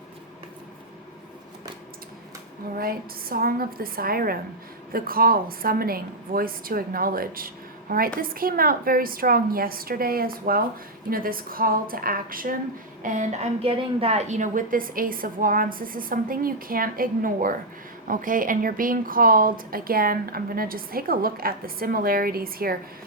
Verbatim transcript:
All right, Song of the Siren, the call, summoning, voice to acknowledge. All right, this came out very strong yesterday as well, you know, this call to action. And I'm getting that, you know, with this Ace of Wands, this is something you can't ignore, okay? And you're being called, again, I'm going to just take a look at the similarities here.